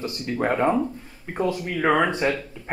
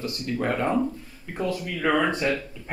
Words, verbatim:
City Guerdon, because we learned that the